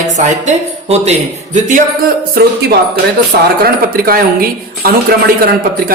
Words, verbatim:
साहित्य होते हैं। द्वितीयक स्रोत की बात करें तो सारकरण पत्रिकाएं होंगी, अनुक्रमणीकरण पत्रिका